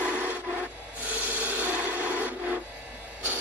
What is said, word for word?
(no speech)